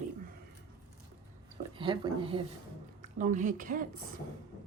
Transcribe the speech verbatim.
That's what you have when you have long-haired cats.